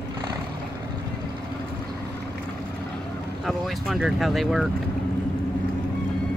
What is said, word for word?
I've always wondered how they work.